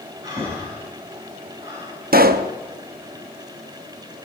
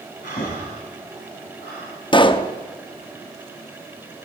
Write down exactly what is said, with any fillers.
(no speech)